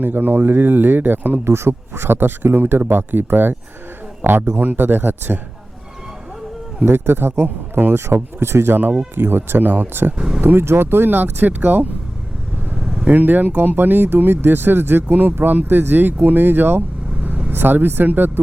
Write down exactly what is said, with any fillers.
কারণ already late, এখনও দুশো সাতাশ কিলোমিটার বাকি, প্রায় আট ঘন্টা দেখাচ্ছে। দেখতে থাকো, তোমাদের সব কিছুই জানাবো কি হচ্ছে না হচ্ছে। তুমি যতই নাক ছেটকাও, ইন্ডিয়ান কোম্পানি, তুমি দেশের যে কোনো প্রান্তে যেই কোণেই যাও, সার্ভিস সেন্টার